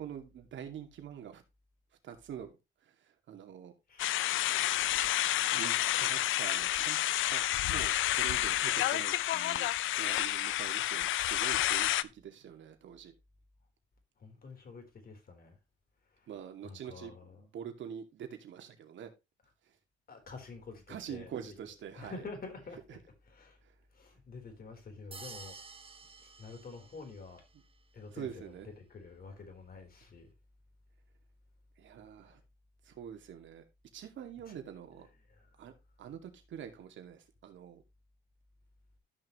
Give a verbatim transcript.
この大人気漫画ふたつのあの人気キャラクターのコンテストもうこれ以上出てこないっていうみたいですよね。すごい衝撃的でしたよね当時。本当に衝撃的でしたね。まあ後々ボルトに出てきましたけどね。あ、家臣孤児として。家臣孤児として、はい。出てきましたけど、でもナルトの方には江戸先生が出てくるわけでもないし。いやー、そうですよね。一番読んでたのはあ、あの時くらいかもしれないです。あの